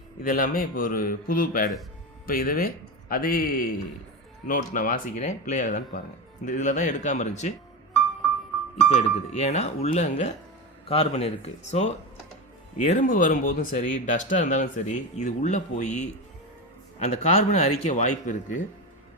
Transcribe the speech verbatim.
இது எல்லாமே இப்போ ஒரு புது பேடு. இப்போ இதுவே அதே நோட் நான் வாசிக்கிறேன், ப்ளே ஆகுதான்னு பாருங்கள். இந்த இதில் தான் எடுக்காமல் இருந்துச்சு, இப்போ எடுக்குது. ஏன்னா உள்ளே அங்கே கார்பன் இருக்குது. ஸோ எறும்பு வரும்போதும் சரி, டஸ்ட்டாக இருந்தாலும் சரி, இது உள்ளே போய் அந்த கார்பனை அரிக்க வாய்ப்பு இருக்குது.